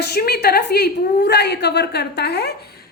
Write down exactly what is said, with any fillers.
पश्चिमी तरफ ये पूरा ये कवर करता है